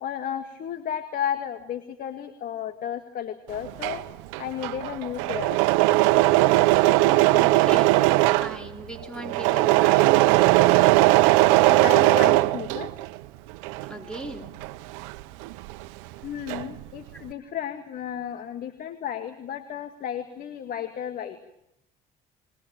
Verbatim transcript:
or uh, shoes that are uh, basically uh, dust collectors. So I needed a new pair of shoes. Fine. Which one did you buy? I tried sneakers. Again. Hmm, it's different, uh, different white, but uh, slightly whiter white.